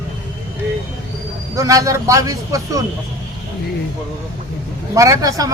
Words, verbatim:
दोन हजार बावीस पासून मराठा समाज